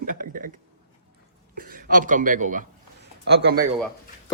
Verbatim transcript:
अब कमबैक होगा, अब कमबैक होगा।